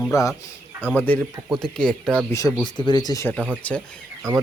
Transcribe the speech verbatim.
আমরা আমাদের পক্ষ থেকে একটা বিষয় বুঝতে পেরেছি, সেটা হচ্ছে আমাদের